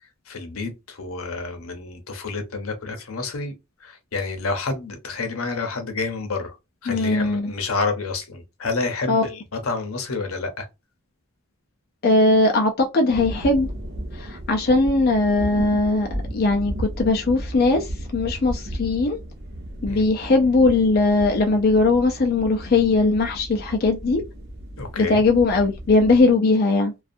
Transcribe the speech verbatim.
في البيت ومن طفولتنا بناكل أكل مصري. يعني لو حد تخيلي معايا لو حد جاي من بره خلينا م- امم مش عربي أصلا، هل هيحب اه المطعم المصري ولا لأ؟ آه، اعتقد هيحب، عشان آه، يعني كنت بشوف ناس مش مصريين مم. بيحبوا ال- لما بيجربوا مثلا الملوخية، المحشي، الحاجات دي أوكي. بتعجبهم قوي، بينبهروا بيها يعني.